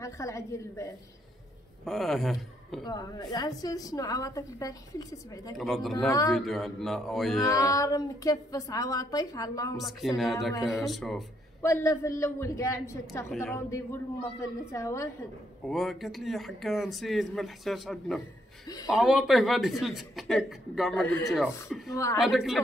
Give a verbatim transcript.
خال عديال البارح. اه عرفتي شنو عواطف البارح حفلتت بعدا ردنا الفيديو عندنا ويا نهار مكفس عواطف اللهم مسكين هذاك شوف ولا في الاول كاع مشات تاخذ رونديفو لما فلتها واحد وقالت لي حكا نسيت ما لحقتهاش عندنا عواطف هذيك كاع ما قلتيها هذاك